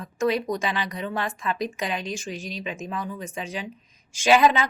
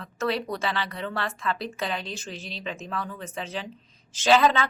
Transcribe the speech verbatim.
ભક્તોએ પોતાના ઘરોમાં સ્થાપિત કરાયેલી શ્રીજીની પ્રતિમાઓનું વિસર્જન શહેરના